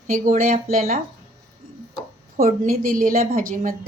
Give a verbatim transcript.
हे गोळे आपल्याला फोडणी दिलेल्या भाजीमध्ये